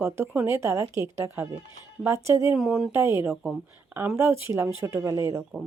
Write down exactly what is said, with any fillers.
কতক্ষণে তারা কেকটা খাবে। বাচ্চাদের মনটা এরকম, আমরাও ছিলাম ছোটোবেলায় এরকম।